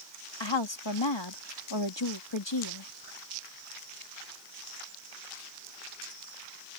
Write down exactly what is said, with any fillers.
A house for Mab, or a jewel for Geo.